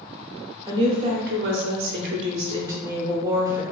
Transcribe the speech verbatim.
A new factor was thus introduced into naval warfare.